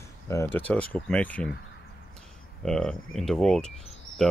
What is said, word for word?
uh, the telescope making uh, in the world.